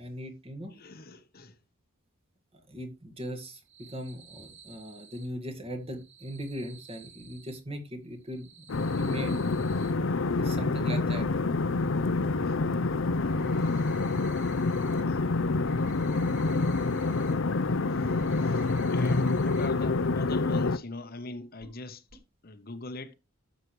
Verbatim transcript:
and it you know it just become uh, then you just add the ingredients and you just make it it will be made something like that. And what are the other ones? You know, I mean, I just uh, Google it,